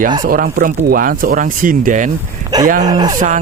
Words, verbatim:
yang seorang perempuan, seorang sinden yang sangat